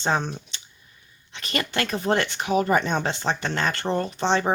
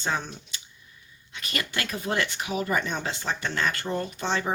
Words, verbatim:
um, I can't think of what it's called right now, but it's like the natural fiber.